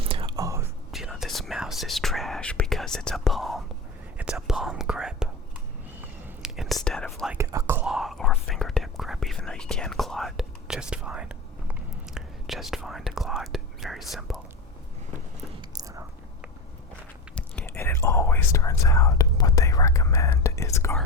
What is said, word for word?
oh, you know, this mouse is trash because it's a palm. It's a palm grip instead of like a claw or a fingertip grip, even though you can claw it just fine. Just fine to claw it. Very simple. You know? And it always turns out what they recommend is garbage.